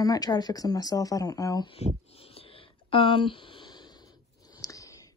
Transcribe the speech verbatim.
I might try to fix them myself. I don't know. Um,